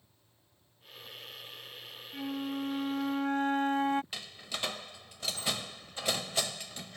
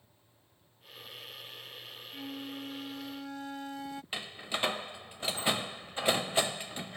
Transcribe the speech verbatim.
(no speech)